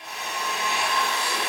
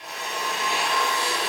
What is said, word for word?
(no speech)